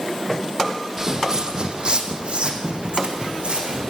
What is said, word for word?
(no speech)